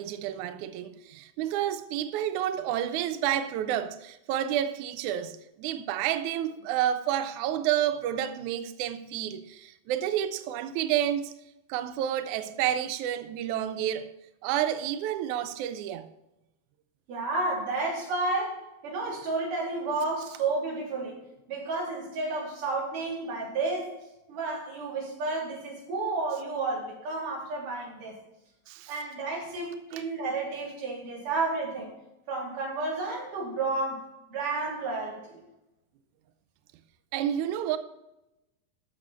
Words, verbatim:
digital marketing, because people don't always buy products for their features. They buy them uh, for how the product makes them feel, whether it's confidence, comfort, aspiration, belonging, or even nostalgia. Yeah, that's why you know storytelling works so beautifully because instead of shouting by this, well, you whisper, "This is who you all become after buying this," and that shift in narrative changes everything from conversion to brand brand loyalty. And you know what?